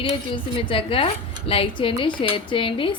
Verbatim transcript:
Video చూసి మీ చక్కగా like చేయండి, షేర్ చేయండి.